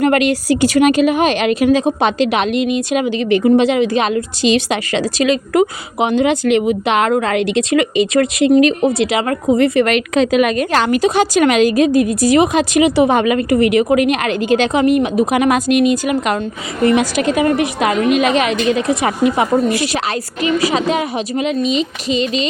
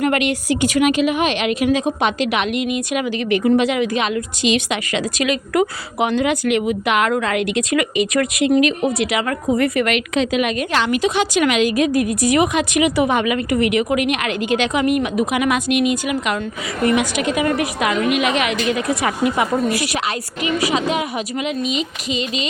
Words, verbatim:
বাড়ি এসেছি কিছু না খেলে হয়। আর এখানে দেখো পাতে ডালিয়ে নিয়েছিলাম, ওদিকে বেগুন ভাজা, আর ওইদিকে আলুর চিপস, তার সাথে ছিল একটু গন্ধরাজ লেবু, দারুণ। আর এদিকে ছিল এঁচড় চিংড়ি, ও যেটা আমার খুবই ফেভারিট খেতে লাগে। আমি তো খাচ্ছিলাম আর এদিকে দিদি জিজিও খাচ্ছিল, তো ভাবলাম একটু ভিডিও করে নিই। আর এদিকে দেখো আমি দুখানা মাছ নিয়ে নিয়েছিলাম, কারণ রুই মাছটা খেতে আমার বেশ দারুণই লাগে। আর এদিকে দেখো চাটনি, পাঁপড়, মিষ্টি, আইসক্রিম সাথে আর হজমলা নিয়ে খেয়ে দিয়ে